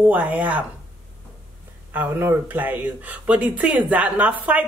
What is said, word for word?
who I am, I will not reply you. But the thing is that now five